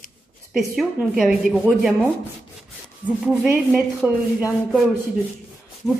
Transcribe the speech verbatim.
spéciaux, donc avec des gros diamants. Vous pouvez mettre du vernis colle aussi dessus. Vous